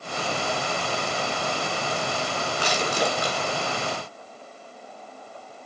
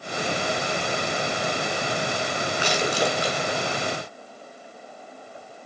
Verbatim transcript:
(no speech)